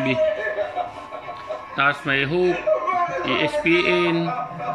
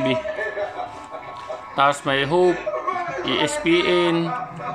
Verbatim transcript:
Tapos may hope, E S P N,